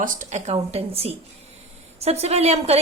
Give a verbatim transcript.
Cost accountancy. सबसे पहले हम करें